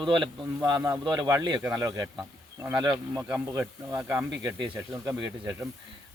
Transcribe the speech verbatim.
ഇതുപോലെ ഇതുപോലെ വള്ളിയൊക്കെ നല്ലോണം കെട്ടണം. നല്ല കമ്പ് കെട്ടി കമ്പി കെട്ടിയ ശേഷം കമ്പി കെട്ടിയ ശേഷം